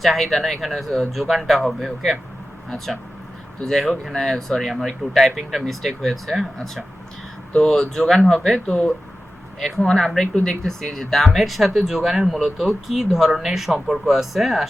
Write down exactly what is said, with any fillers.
চাহিদা না, এখানে যোগানটা হবে। ওকে, আচ্ছা, তো যাই হোক এখানে সরি আমার একটু টাইপিংটা মিস্টেক হয়েছে। আচ্ছা, তো যোগান হবে। তো এখন আমরা একটু দেখতেছি যে দামের সাথে যোগানের মূলত কি ধরনের সম্পর্ক আছে।